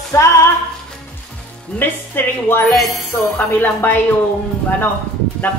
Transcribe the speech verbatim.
sa mystery wallet. So kami lang ba yung ano